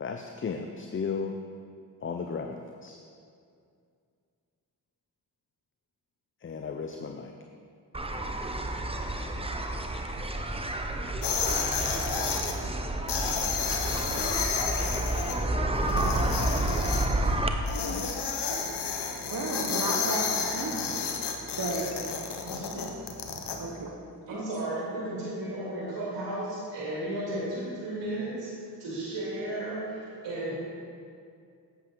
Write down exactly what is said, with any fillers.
Fast Kin still on the grounds. And I rest my mic. I'm sorry, we're continuing over in Clubhouse, and we're going to take two to three minutes to share and